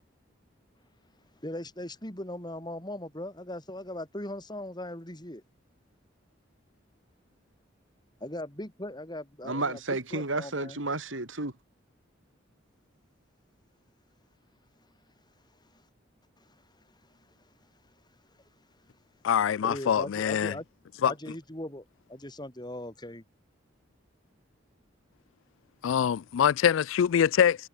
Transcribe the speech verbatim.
Yeah, they they sleeping on my, my mama, bro. I got so I got about three hundred songs I ain't released yet. I got big play. I got. I, I'm about I got to say, King, I sent you my shit too. All right, my yeah, fault, I, man. I, I, I, I just hit you up. I just sent it. Oh, okay. Um, Montana, shoot me a text.